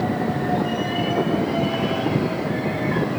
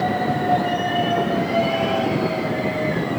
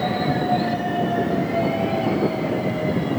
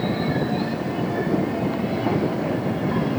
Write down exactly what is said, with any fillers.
(no speech)